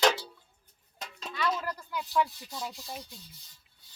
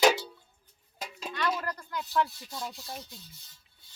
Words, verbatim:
आवडतच नाही फालशी करायचं काहीतरी.